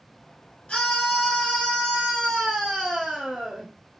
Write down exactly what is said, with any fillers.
Oh!